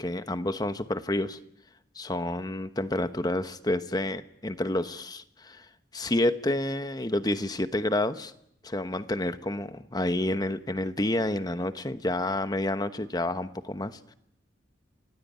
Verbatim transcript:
que ambos son súper fríos. Son temperaturas desde entre los siete y los diecisiete grados. Se va a mantener como ahí en el, en el día y en la noche. Ya a medianoche ya baja un poco más.